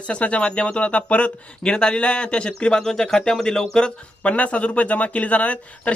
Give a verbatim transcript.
शासनाच्या माध्यमातून आता परत घेण्यात आलेला आहे। त्या शेतकरी बांधवांच्या खात्यामध्ये लवकरच पन्नास हजार रुपये जमा केले जाणार आहेत। तर